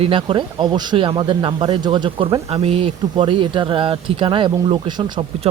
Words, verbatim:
দেরি না করে অবশ্যই আমাদের নাম্বারে যোগাযোগ করবেন। আমি একটু পরেই এটার ঠিকানা এবং লোকেশন সব কিছু